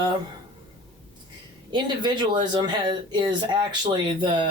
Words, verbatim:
Uh, individualism has is actually the